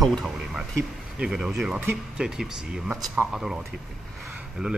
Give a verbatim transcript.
鋪頭嚟買貼，因為佢哋好中意攞貼，即係貼士，乜叉都攞貼嘅。